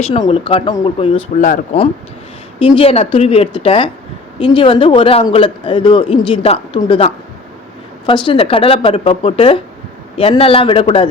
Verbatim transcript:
உங்களுக்கு காட்டும், உங்களுக்கும் யூஸ்ஃபுல்லாக இருக்கும். இஞ்சியை நான் துருவி எடுத்துட்டேன். இஞ்சி வந்து ஒரு அங்குல இது இஞ்சி தான், துண்டு தான். ஃபஸ்ட்டு இந்த கடலைப்பருப்பை போட்டு எண்ணெய்லாம் விடக்கூடாது,